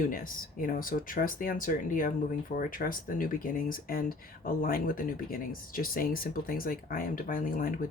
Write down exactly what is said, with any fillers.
newness, you know, so trust the uncertainty of moving forward, trust the new beginnings, and align with the new beginnings. Just saying simple things like, I am divinely aligned with